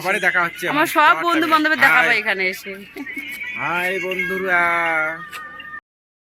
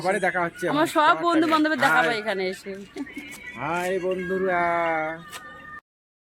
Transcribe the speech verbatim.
পরে দেখা হচ্ছে, আমার সব বন্ধু বান্ধবের দেখা পাই এখানে এসে। হাই বন্ধুরা।